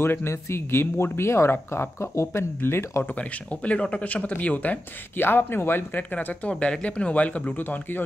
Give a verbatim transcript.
Low latency game mode भी है और आपका आपका open lid auto connection. Open lid auto connection मतलब ये होता है कि आप अपने मोबाइल में कनेक्ट करना चाहते हो और डायरेक्टली अपने मोबाइल का ब्लूटूथ ऑन कीजिए